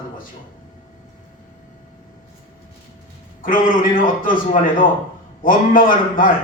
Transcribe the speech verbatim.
하는 거죠. 그러므로 우리는 어떤 순간에도 원망하는 말,